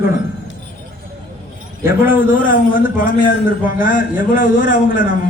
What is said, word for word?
எவ்வளவு தூரம் அவங்க வந்து பழமையா இருந்திருப்பாங்க, எவ்வளவு தூரம் அவங்களை நம்ம